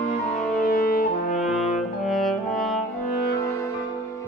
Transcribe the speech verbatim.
(no speech)